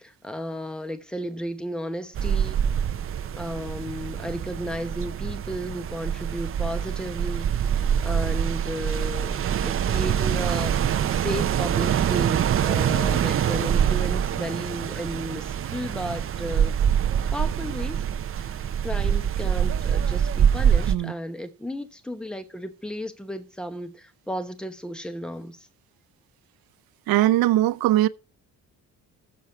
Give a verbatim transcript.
uh, like celebrating honesty, um, uh, recognizing people who contribute positively, and uh, like creating a safe public space uh, that can influence value in subtle but uh, powerful ways. Crime can't uh, just be punished, Mm. and it needs to be like replaced with some positive social norms. And the more community